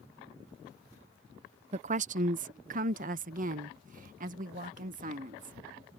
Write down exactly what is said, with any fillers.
The questions come to us again as we walk in silence.